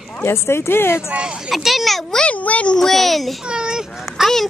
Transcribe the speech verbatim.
Yes, they did. I did not win, win, win. Okay.